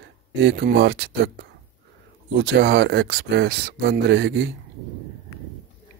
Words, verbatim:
एक मार्च तक ऊंचाहार एक्सप्रेस बंद रहेगी।